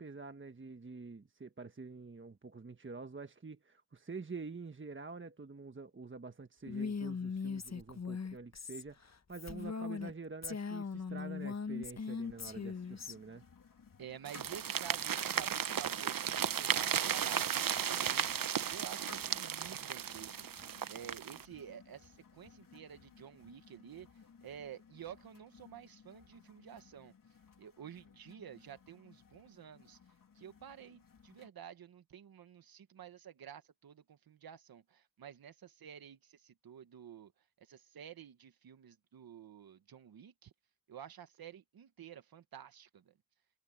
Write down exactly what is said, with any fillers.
apesar, né, de, de ser, parecerem um pouco mentirosos, eu acho que o C G I em geral, né, todo mundo usa, usa bastante C G I em todos os filmes, usa um pouquinho ali que seja, mas alguns acabam exagerando, acho que isso estraga, né, a experiência ali, né, na hora de assistir o filme, né? É, mas nesse caso, eu acho que é muito bem feito. É, esse, essa sequência inteira de John Wick ali, é, e ó que eu não sou mais fã de filme de ação. Eu, hoje em dia, já tem uns bons anos que eu parei, de verdade, eu não tenho, não sinto mais essa graça toda com filme de ação. Mas nessa série aí que você citou, do, essa série de filmes do John Wick, eu acho a série inteira fantástica, velho.